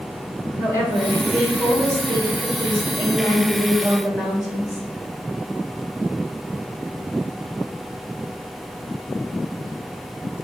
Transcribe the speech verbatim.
However, they always take the priest and man to lead all the mountains.